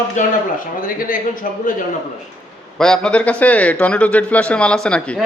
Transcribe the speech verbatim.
সব ঝর্ণা প্লাস আমাদের এখানে এখন সবগুলো ঝর্ণা প্লাস। ভাই আপনাদের কাছে টর্নেডো জেড প্লাসের মাল আছে নাকি?